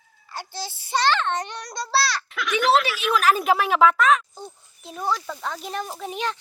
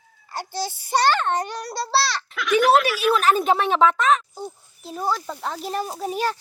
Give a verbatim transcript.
Ate sa, anong ba? Tinuod ning ingon aning gamay nga bata. Oh, tinuod pag agi na mo ganiya.